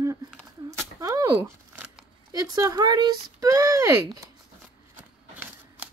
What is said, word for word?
Oh, it's a Hardee's bag.